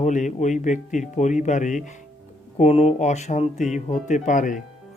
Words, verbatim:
তাহলে ওই ব্যক্তির পরিবারে কোনো অশান্তি হতে পারে।